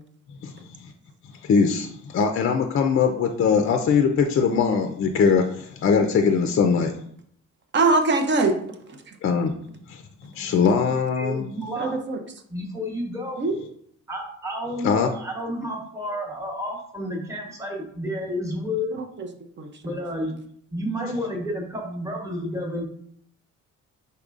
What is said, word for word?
Peace. Uh, and I'm gonna come up with the. I'll send you the picture tomorrow, Yakira. I gotta take it in the sunlight. Oh, okay, good. Um, Shalom. Before you go, hmm? I, I, don't know, uh-huh. I don't know how far uh, off from the campsite there is wood, but uh, you might want to get a couple brothers together